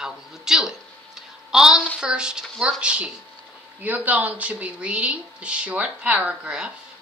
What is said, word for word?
how we would do it. On the first worksheet, you're going to be reading the short paragraph